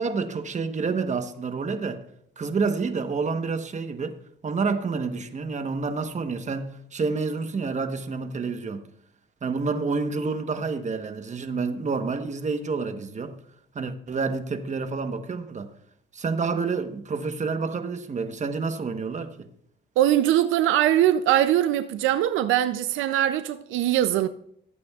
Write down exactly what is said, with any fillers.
da çok şeye giremedi aslında role de. Kız biraz iyi de oğlan biraz şey gibi. Onlar hakkında ne düşünüyorsun? Yani onlar nasıl oynuyor? Sen şey mezunusun ya, radyo, sinema, televizyon. Yani bunların oyunculuğunu daha iyi değerlendirirsin. Şimdi ben normal izleyici olarak izliyorum. Hani verdiği tepkilere falan bakıyorum da. Sen daha böyle profesyonel bakabilirsin belki. Sence nasıl oynuyorlar ki? Oyunculuklarını ayrı, ayrı yorum yapacağım ama bence senaryo çok iyi yazılmış.